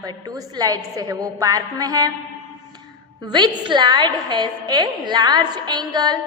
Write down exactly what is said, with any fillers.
Number two slide से है वो पार्क में है। विच slide has a large angle,